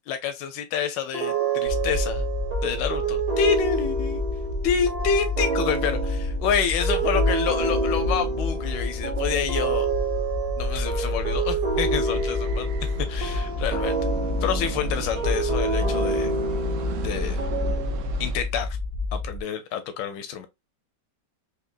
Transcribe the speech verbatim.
La cancioncita esa de tristeza de Naruto. Ti, ti, ti, con el piano. Güey, eso fue lo que lo, lo, lo más boom que yo hice. Después de ahí yo. No me se, se me olvidó. Realmente. Pero sí fue interesante eso, el hecho de, de intentar aprender a tocar un instrumento.